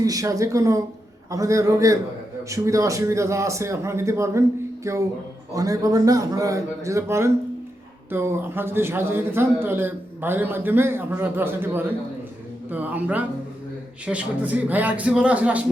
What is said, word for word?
চিকিৎসা যে কোনো আপনাদের রোগের সুবিধা অসুবিধা যা আছে আপনারা নিতে পারবেন, কেউ অনেক পাবেন না, আপনারা যেতে পারেন। তো আপনারা যদি সাহায্য নিতে চান তাহলে ভাইয়ের মাধ্যমে আপনারা ব্যবস্থা নিতে পারেন। তো আমরা শেষ করতেছি। ভাই আর কিছু বলা আছে?